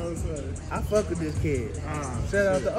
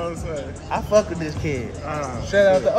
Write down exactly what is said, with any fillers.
I fuck with this kid. Uh, Shout out to